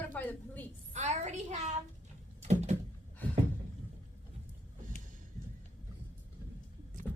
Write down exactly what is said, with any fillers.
Notify the police. I already have.